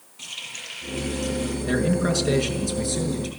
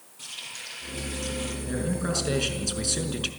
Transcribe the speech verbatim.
Their incrustations we soon determined